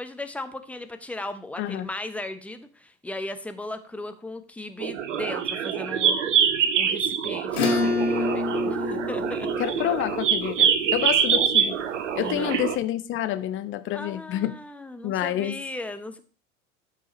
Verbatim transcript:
Depois de deixar um pouquinho ali pra tirar o aquele uhum. mais ardido, e aí a cebola crua com o quibe dentro, fazendo um, um recipiente. Quero provar qual que fica. Eu gosto do quibe. Eu tenho descendência árabe, né? Dá pra ver. Ah, não Mas... sabia. Não...